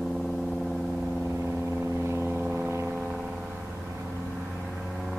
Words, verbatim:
(no speech)